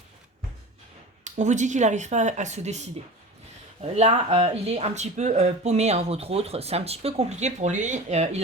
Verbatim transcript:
On vous dit qu'il n'arrive pas à se décider. Là, euh, il est un petit peu euh, paumé, hein, votre autre. C'est un petit peu compliqué pour lui. Euh, il